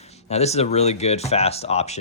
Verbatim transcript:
Now this is a really good fast option.